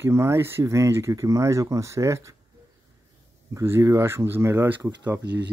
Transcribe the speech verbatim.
que mais se vende aqui, o que mais eu conserto. Inclusive eu acho um dos melhores cooktop de